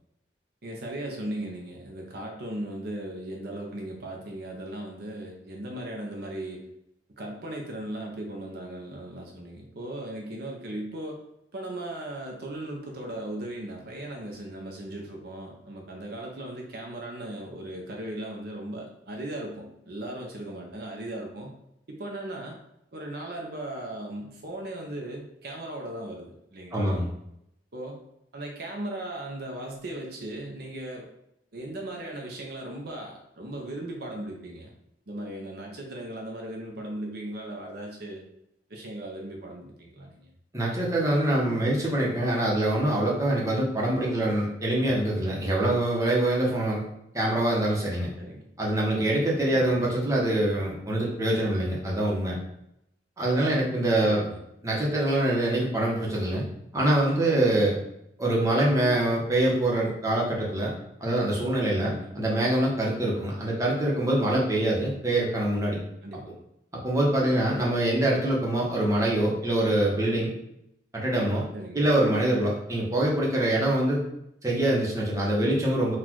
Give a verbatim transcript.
நீங்க சரியா சொன்னீங்க நீங்க. இந்த கார்ட்டூன் வந்து எந்த அளவுக்கு நீங்க பார்த்தீங்க, அதெல்லாம் வந்து எந்த மாரியான இந்த மாரி கற்பனை திறன்லாம் எப்படி கொண்டு வந்தாங்கன்னுலாம் சொன்னீங்க. இப்போ எனக்கு இன்னொரு கேள்வி. இப்போ இப்ப நம்ம தொழில்நுட்பத்தோட உதவி நெறைய நாங்க செ நம்ம செஞ்சுட்டுருக்கோம். நமக்கு அந்த காலத்தில வந்து கேமரான்னு ஒரு கருவிலாம் வந்து ரொம்ப அரிதா இருக்கும். எல்லாரும் வச்சிருக்க மாட்டாங்க. அரிதா இருக்கும். இப்போ என்னன்னா, ஒரு நாலாயிரம் ரூபா ஃபோனே வந்து கேமராவோட தான் வருது இல்லைங்களா? ஆமாங்க. இப்போ அந்த கேமரா அந்த வசதிய வச்சு நீங்க எந்த மாரியான விஷயங்கள ரொம்ப ரொம்ப விரும்பி படம் பிடிப்பீங்க? இந்த மாரியான நட்சத்திரங்கள் அந்த மாரி விரும்பி படம் பிடிப்பீங்களா? இல்ல வேற ஏதாச்சு விஷயங்கள விரும்பி படம் பிடிப்பீங்களா நீங்க? நட்சத்திரத்த வந்து நான் முயற்சி பண்ணியிருக்கேன். ஆனா, அதில ஒண்ணும் அவ்வளோக்கா எனக்கு வந்து படம் பிடிக்கல எளிமையா இருந்ததில்ல. எவ்வளோ விலை உயர்ந்த ஃபோ கேமராவா இருந்தாலும் சரிங்க. சரிங்க. அது நம்மளுக்கு எடுக்க தெரியாத பட்சத்தில அது ஒண்ணுத்துக்கும் பிரயோஜனம் இல்லைங்க. அதான் உண்ம. அதனால எனக்கு இந்த சரிங்க. நட்சத்திரங்கள்லாம் என்னைக்கும் படம் பிடிச்சதில்ல. ஆனா வந்து ஒரு மழை மே பெய்ய போற காலகட்டத்தில, அதாவது அந்த சூழ்நிலையில, சரிங்க. அந்த மேகம்லாம் கருத்து இருக்குங்க. அந்த கருத்து இருக்கும்போது மழை பெய்யாது. பெய்யறதுக்கான முன்னாடி. அப்போ கண்டிப்பா. அப்பம்போது பார்த்தீங்கன்னா, நம்ம எந்த இடத்துல இருக்கோமோ, ஒரு மலையோ, இல்ல ஒரு பில்டிங், கட்டிடமோ, சரிங்க. இல்ல ஒரு மனிதர்களோ, நீங்க புகைப்பிடிக்கிற இடம் வந்து சரியா இருந்துச்சுன்னு வச்சுக்கோங்க. அந்த வெளிச்சமும் ரொம்ப